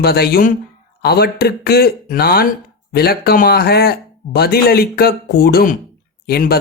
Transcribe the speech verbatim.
என்பதையும் அவற்றுக்கு நான் விளக்கமாக பதிலளிக்க கூடும் என்பதை